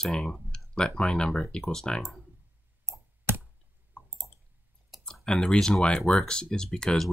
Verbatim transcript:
saying let my number equals nine. And the reason why it works is because we